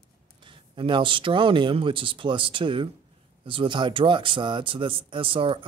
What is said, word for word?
And now strontium, which is plus two, is with hydroxide, so that's S R